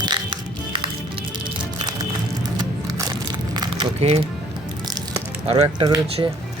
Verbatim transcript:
ওকে, আরও একটা রয়েছে।